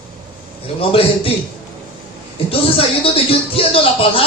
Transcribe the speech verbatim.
Era un hombre gentil. Entonces ahí es donde yo entiendo la palabra.